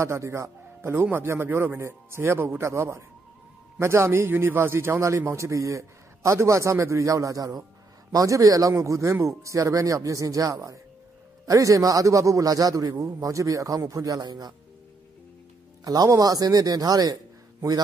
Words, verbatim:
တာတွေကဘလို့မှပြန်မပြောတော့မနဲ့ဇေယျဘုတ်ကိုတတ်သွားပါတယ်မကြမီ University ကျောင်းသားလေးမောင်ချစ်ပေရဲ့အာတုဘချမဲ့သူတွေရောက်လာကြတော့မောင်ချစ်ပေအလောင်းကိုဂူသွင်းဖို့ဆရာတပည့်နှစ်ယောက်ပြင်ဆင်ကြရပါတယ်အဲ့ဒီအချိန်မှာအာတုဘပုတ်ဖို့လာကြသူတွေကိုမောင်ချစ်ပေအခေါင်းကိုဖွင့်ပြလိုက်ရင်ကအလောင်းပေါ်မှာအစင်းသစ်တင်ထားတဲ့